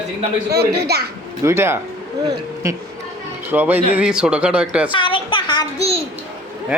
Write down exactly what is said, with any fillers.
দুইটা সবাই যদি ছোটখাটো একটা আরেকটা হাত দিই।